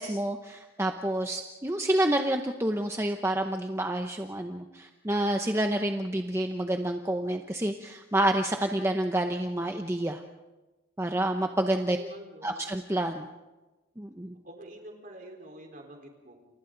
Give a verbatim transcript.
mo. Tapos yung sila na rin ang tutulong sa'yo para maging maayos yung ano mo, na sila na rin magbibigay ng magandang comment kasi maaaring sa kanila nanggaling yung mga ideya para mapaganda yung action plan. Mm. Oo, mainam pala yun 'no, yung nabanggit mo.